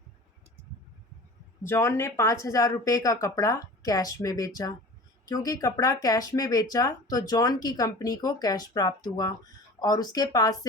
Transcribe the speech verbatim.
John ने पाँच हजार रुपये का कपड़ा कैश में बेचा। क्योंकि कपड़ा कैश में बेचा तो जॉन की कंपनी को कैश प्राप्त हुआ और उसके पास से